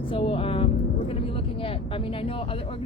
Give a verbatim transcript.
So um, we're going to be looking at, I mean, I know other organizations